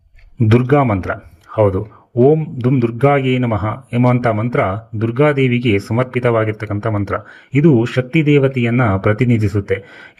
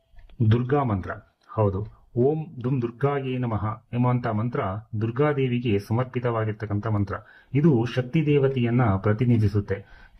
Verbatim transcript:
ದುರ್ಗಾ ಮಂತ್ರ. ಹೌದು, ಓಂ ದುಂ ದುರ್ಗಾಯೇ ನಮಃ ಎಂಬಂಥ ಮಂತ್ರ ದುರ್ಗಾದೇವಿಗೆ ಸಮರ್ಪಿತವಾಗಿರ್ತಕ್ಕಂಥ ಮಂತ್ರ. ಇದು ಶಕ್ತಿ ದೇವತೆಯನ್ನು ಪ್ರತಿನಿಧಿಸುತ್ತೆ.